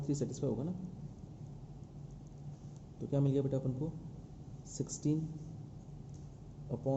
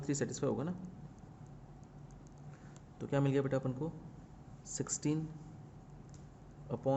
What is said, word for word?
Three satisfy होगा ना। तो क्या मिल गया बेटा अपन को, सिक्सटीन अपॉन